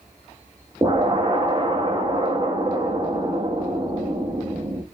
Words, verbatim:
(no speech)